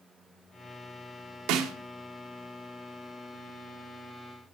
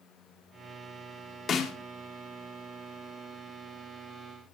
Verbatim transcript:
(no speech)